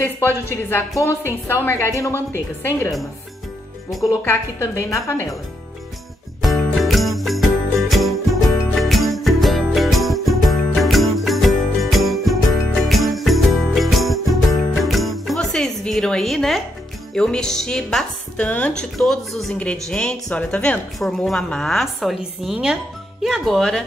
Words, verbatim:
Vocês podem utilizar com ou sem sal, margarina ou manteiga, cem gramas. Vou colocar aqui também na panela. Como vocês viram aí, né? Eu mexi bastante todos os ingredientes, olha, tá vendo? Formou uma massa, ó, lisinha. E agora